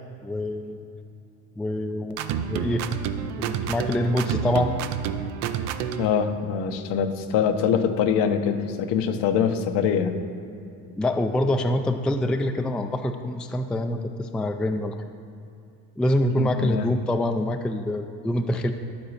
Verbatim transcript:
و... و... وايه معاك الايربودز طبعا. اه عشان أتست- اتسلى في الطريق يعني كده، بس اكيد مش هستخدمها في السفرية يعني. لا وبرضه عشان وانت بتلد رجلك كده على البحر تكون مستمتع يعني وانت بتسمع اغاني ولا حاجه. لازم يكون معاك الهدوم طبعا ومعاك الهدوم الداخلي.